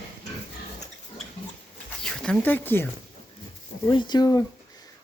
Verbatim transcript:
Що там таке? Ой, чого?